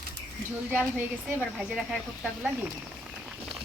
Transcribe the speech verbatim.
ঝোল জাল হয়ে গেছে, এবার ভাজে রাখার কোপ্তাগুলো দিয়ে দিই।